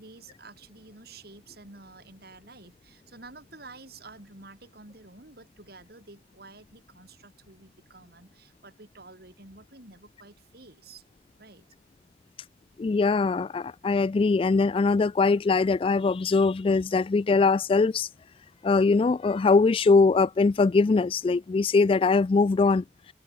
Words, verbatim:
These actually, you know, shapes an uh, entire life. So none of the lies are dramatic on their own, but together they quietly construct who we become and what we tolerate and what we never quite face, right? Yeah, I I agree. And then another quiet lie that I've observed is that we tell ourselves, uh, you know, uh, how we show up in forgiveness. Like we say that I have moved on,